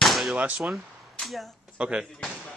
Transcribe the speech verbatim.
Is that your last one? Yeah. Okay.